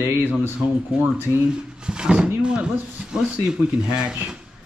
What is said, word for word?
Days on this home quarantine, I said, you know what, let's let's see if we can hatch